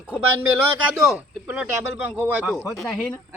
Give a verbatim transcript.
પંખો બાંધ મેલો એકાદો પેલો ટેબલ પંખો હોય તો ખોટ નહીં ને